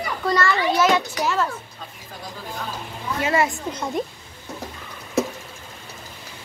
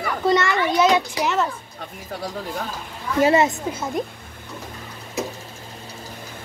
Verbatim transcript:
कुणाल भैया ही अच्छे हैं बस। अपनी शकल तो दिखा। ये लो ऐसे दिखा दी।